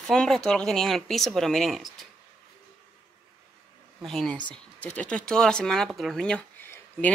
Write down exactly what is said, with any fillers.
Alfombra es todo lo que tenía en el piso, pero miren esto. Imagínense. Esto, esto es toda la semana porque los niños